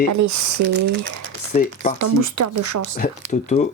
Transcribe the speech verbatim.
Allez, c'est... C'est parti. C'est ton booster de chance. Toto.